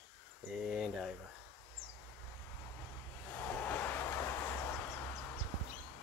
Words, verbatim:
Eh, dai.